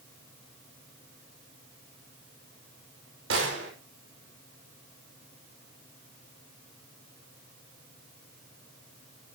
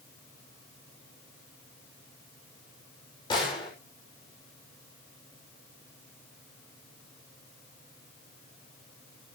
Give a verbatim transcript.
(no speech)